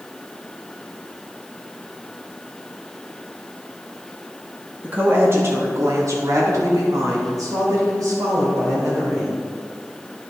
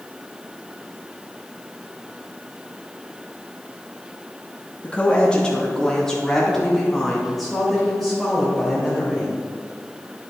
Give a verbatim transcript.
The coadjutor glanced rapidly behind and saw that he was followed by another man.